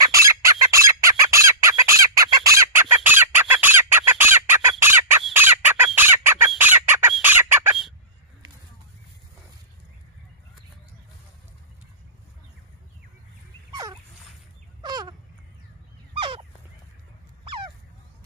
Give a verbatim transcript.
(no speech)